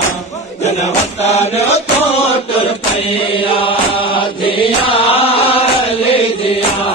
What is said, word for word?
जनवतर कोटर पैया दिया ले दिया।